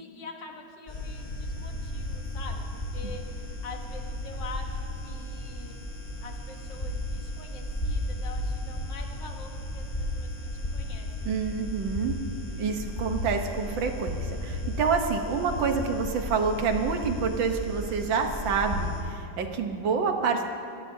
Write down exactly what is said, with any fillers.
E, e acaba que eu me desmotivo, sabe? Porque às vezes eu acho que as pessoas desconhecidas, elas te dão mais valor do que as pessoas que te conhecem. Uhum. Isso acontece com frequência. Então, assim, uma coisa que você falou que é muito importante, que você já sabe, é que boa parte